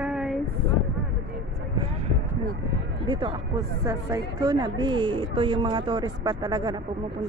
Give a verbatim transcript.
Guys, dito ako sa Saikuna Bay. Ito yung mga tourist spot talaga na pumupunta